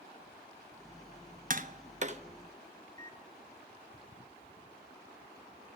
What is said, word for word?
(no speech)